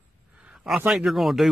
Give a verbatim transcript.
I think they're going to do